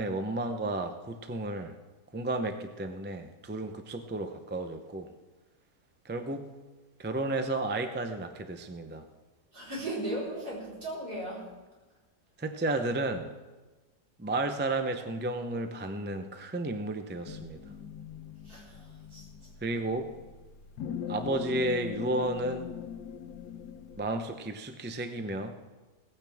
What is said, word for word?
원망과 고통을 공감했기 때문에 둘은 급속도로 가까워졌고 결국 결혼해서 아이까지 낳게 됐습니다. 이게 내용이 극적이야. 셋째 아들은 마을 사람의 존경을 받는 큰 인물이 되었습니다. 그리고 아버지의 유언은 마음속 깊숙이 새기며